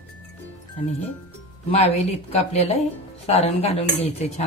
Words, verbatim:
आणि हे मावेल इतकं आपल्याला हे सारण घालून घ्यायचंय छान.